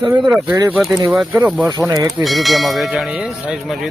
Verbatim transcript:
તો મિત્રો ભેળી પત્તીની વાત કરો બસો ને એકવીસ રૂપિયામાં વેચાણી એ સાઈઝમાં